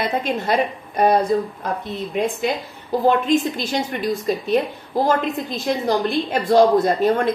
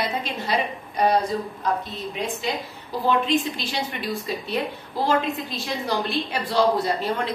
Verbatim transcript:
था कि हर जो आपकी ब्रेस्ट है वो वाटरी सिक्रीशंस प्रोड्यूस करती है, वो वाटरी सिक्रीशंस नॉर्मली एब्जॉर्ब हो जाती है, वो